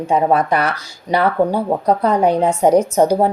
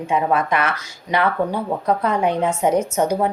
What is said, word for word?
తర్వాత నాకున్న ఒక్క కాలైనా సరే చదువు